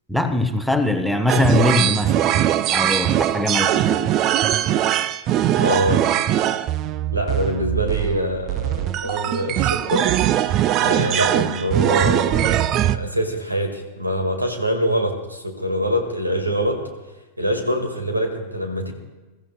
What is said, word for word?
لا مش مخلل، يعني مثلا لب مثلا، او حاجه مالحه. لا انا بالنسبه لي آه، الرز يعني هو اساسي في حياتي، ما ما اقطعش مع انه غلط، السكر غلط، العيش غلط. العيش برضه خلي بالك انت لما تيجي